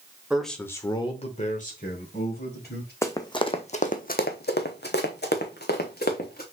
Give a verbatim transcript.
Ursus rolled the bearskin over the two